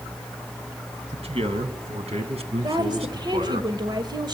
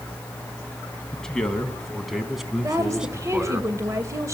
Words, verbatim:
Together, four tablespoonfuls of butter.